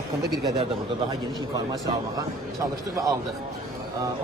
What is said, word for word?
hakkında bir qədər də burada daha geniş informasiya almağa çalışdıq və aldıq.